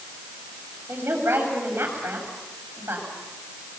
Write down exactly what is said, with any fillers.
There's no brighter than that for us. But